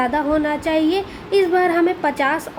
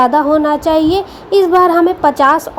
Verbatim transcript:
ज़्यादा होना चाहिए। इस बार हमें पचास